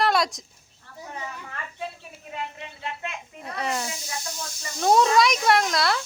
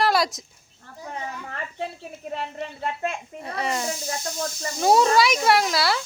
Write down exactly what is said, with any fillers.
ஆச்சு. நூறு ரூபாய்க்கு வாங்கினா